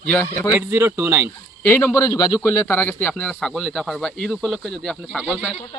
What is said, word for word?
Eight zero two nine এই নম্বরে যোগাযোগ করলে তারা কাছে আপনারা ছাগল নিতে পারবা। ঈদ উপলক্ষে যদি আপনি ছাগল চান